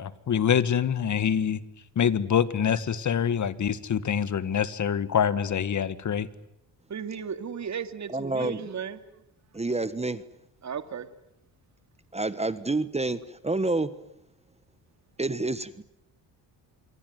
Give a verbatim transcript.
religion, and he made the book necessary. Like these two things were necessary requirements that he had to create. Who he who he asking it to? Um, me or you, man? He asked me. Oh, okay. I I do think I don't know. It is